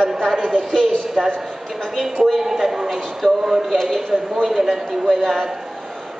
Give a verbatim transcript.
cantares de gestas que más bien cuentan una historia, y eso es muy de la antigüedad.